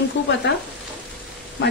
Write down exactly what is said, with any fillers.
खूप आता